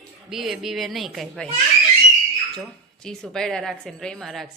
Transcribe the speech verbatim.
બીવે બીવે નહીં કાંઈ ભાઈ. જો ચીસું પાડ્યા રાખશે ને રહીમાં રાખશે.